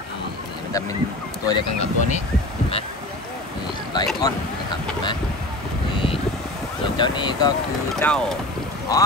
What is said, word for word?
มันจะเป็นตัวเดียวกันกับตัวนี้เห็นไหมนี่ไลออนนะครับเห็นไหมนี่ส่วนเจ้านี่ก็คือเจ้า